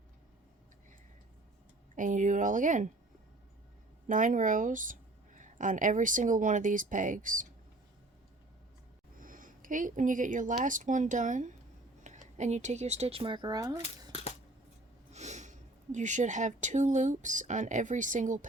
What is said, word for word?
And you do it all again. Nine rows on every single one of these pegs. Okay, when you get your last one done and you take your stitch marker off, you should have two loops on every single